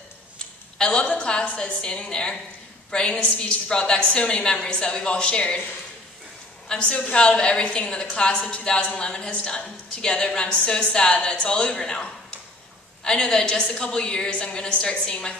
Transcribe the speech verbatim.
I love the class that is standing there. Writing this speech has brought back so many memories that we've all shared. I'm so proud of everything that the class of two thousand eleven has done together, but I'm so sad that it's all over now. I know that in just a couple years I'm going to start seeing my